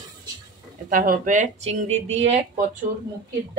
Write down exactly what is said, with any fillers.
এটা হবে চিংড়ি দিয়ে কচুর মুখির ডাল।